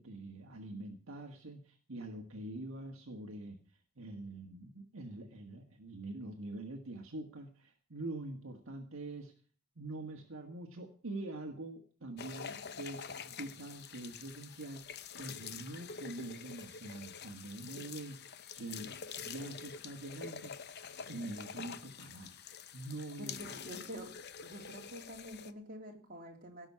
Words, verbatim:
de alimentarse y a lo que iba sobre el- el- el- el- los niveles de azúcar. Lo importante es no mezclar mucho y algo también que es vital, que es esencial, es no comer demasiado. Cuando uno ve que ya se está llenando, inmediatamente parar. No Bueno, yo, yo creo, yo creo que también tiene que ver con el tema